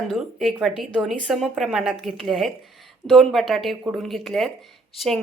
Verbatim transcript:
तांदूळ एक वाटी दोन्ही सम प्रमाणात घेतले आहेत. दोन बटाटे उकडून घेतले आहेत. शेंग